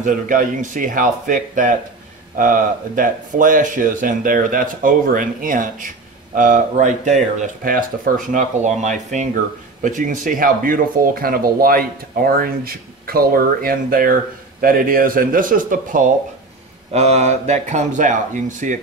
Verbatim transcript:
that have got, you can see how thick that uh, that flesh is in there. That's over an inch uh, right there. That's past the first knuckle on my finger. But you can see how beautiful, kind of a light orange color in there that it is. And this is the pulp uh, that comes out. You can see it